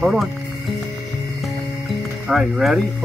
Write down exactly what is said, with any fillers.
Hold on. All right, you ready?